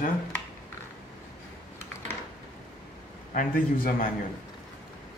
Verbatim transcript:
and the user manual.